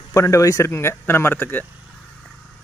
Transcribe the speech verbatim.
பன்னெண்டு வயசு இருக்குங்க தென்னை மரத்துக்கு.